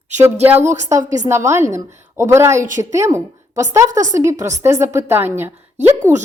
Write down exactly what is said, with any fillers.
Щоб діалог став пізнавальним, обираючи тему, поставте собі просте запитання: яку ж